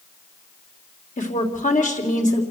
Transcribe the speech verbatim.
If we're punished, it means that